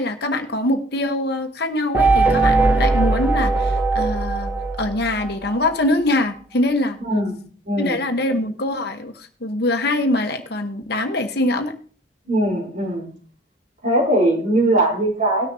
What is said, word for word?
Là các bạn có mục tiêu, ơ, khác nhau ấy, thì các bạn lại muốn là, ờ, ở nhà để đóng góp cho nước nhà. Thế nên là Ừm, cái đấy ừm. là đây là một câu hỏi kh vừa hay mà lại còn đáng để suy ngẫm ạ. Ừm, ừm. Thế thì như là như cái